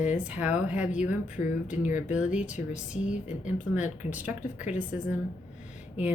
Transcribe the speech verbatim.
is how have you improved in your ability to receive and implement constructive criticism